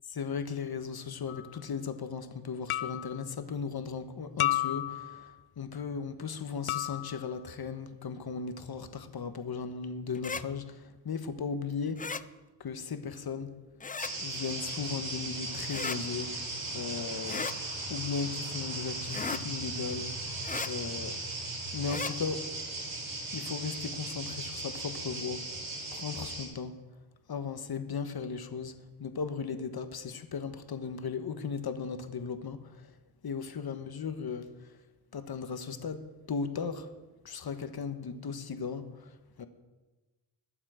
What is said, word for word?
C'est vrai que les réseaux sociaux, avec toutes les apparences qu'on peut voir sur Internet, ça peut nous rendre an- anxieux. On peut, on peut souvent se sentir à la traîne, comme quand on est trop en retard par rapport aux gens de notre âge. Mais il ne faut pas oublier que ces personnes viennent souvent de milieux très élevés, euh, ou bien qui font des activités illégales. Euh, mais en tout cas, il faut rester concentré sur sa propre voie, prendre son temps, avancer, bien faire les choses, ne pas brûler d'étapes. C'est super important de ne brûler aucune étape dans notre développement. Et au fur et à mesure, euh, tu atteindras ce stade, tôt ou tard, tu seras quelqu'un de- d'aussi grand.